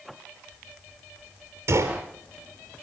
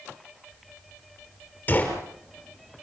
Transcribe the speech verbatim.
(no speech)